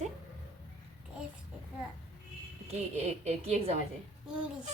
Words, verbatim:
কি কি এক্সাম আছে? ইংলিশ।